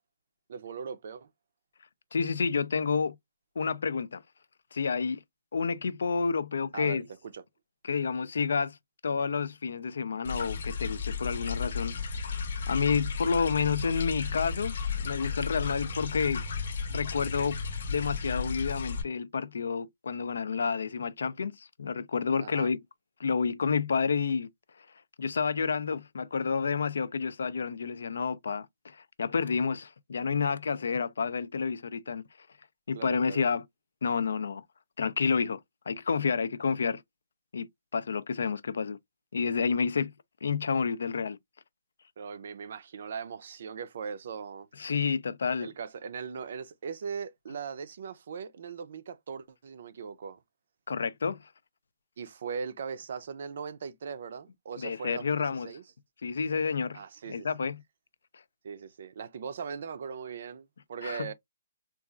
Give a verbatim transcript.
de fútbol europeo. Sí, sí, sí, yo tengo una pregunta. Si hay un equipo europeo A que ver, te es, escucho. que digamos sigas todos los fines de semana o que te guste por alguna razón. A mí, por lo menos en mi caso, me gusta el Real Madrid porque recuerdo demasiado vividamente el partido cuando ganaron la décima Champions. Lo recuerdo porque lo Ajá. vi, lo vi con mi padre y yo estaba llorando. Me acuerdo demasiado que yo estaba llorando. Yo le decía, no, pa, ya perdimos, ya no hay nada que hacer, apaga el televisor y tan. Mi padre Claro, me claro. decía, no, no, no, tranquilo, hijo, hay que confiar, hay que confiar. Y pasó lo que sabemos que pasó. Y desde ahí me hice hincha a morir del Real. Pero me, me imagino la emoción que fue eso. Sí, El total. caso, en el, no- es- ese, la décima fue en el dos mil catorce, si no me equivoco. ¿Correcto? Y fue el cabezazo en el noventa y tres, ¿verdad? ¿O ese De fue en el dos Sergio mil Ramos. dieciséis Sí, sí, sí, señor. Ah, sí, sí, Esa sí. fue. Sí, sí, sí. Lastimosamente me acuerdo muy bien, porque